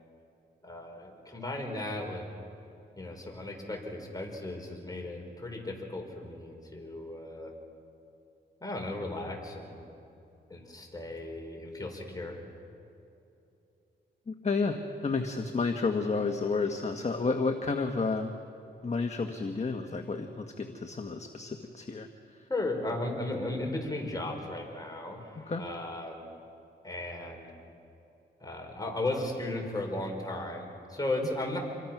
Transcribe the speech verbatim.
Uh, combining that with, you know, some unexpected expenses has made it pretty difficult for me to, uh, I don't know, relax and and stay and feel secure. Okay, yeah, that makes sense. Money troubles are always the worst. Huh? So, what what kind of um, money troubles are you dealing with? Like, what? Let's get into some of the specifics here. Sure. Um, I'm, I'm in between jobs right now, Okay. um, and uh, I, I was a student for a long time, so it's I'm not